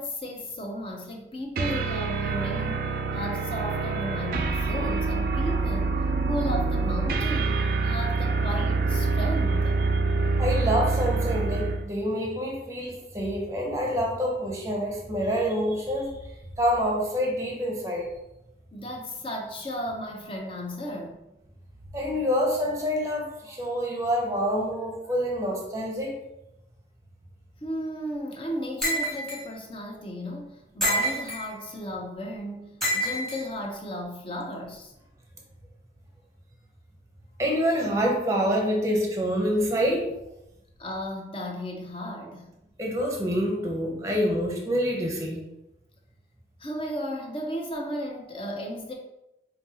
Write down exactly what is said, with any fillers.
says so much. Like people who love the rain have soft and romantic souls, and people who love the mountain have the quiet strength. I love sunset. They, they make me feel safe, and I love the ocean. Its mirror emotions come outside deep inside. That's such a my friend answer. And your sunset love show you are warm, hopeful, and nostalgic. Hmm, and nature reflects the personality, you know. Wild hearts love wind, gentle hearts love flowers. And your heart power with a storm inside. Ah, that hit hard. It was mean too. I emotionally dizzy. Oh my god, the way someone uh, ends